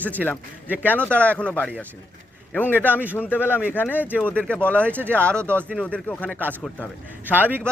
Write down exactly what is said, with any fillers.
এসেছিলাম যে কেন তারা এখনো বাড়ি আসেনি এবং এটা আমি শুনতে পেলাম এখানে যে ওদেরকে বলা হয়েছে যে আরও দশ দিন ওদেরকে ওখানে কাজ করতে হবে স্বাভাবিক